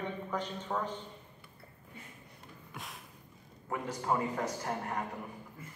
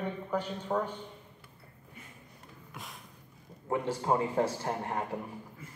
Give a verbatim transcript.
Any questions for us? When does Ponyfest ten happen?